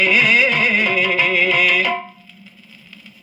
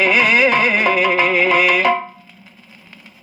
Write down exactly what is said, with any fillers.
(no speech)